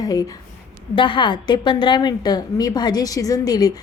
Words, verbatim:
आहे. दहा ते पंधरा मिनटं मी भाजी शिजून दिली.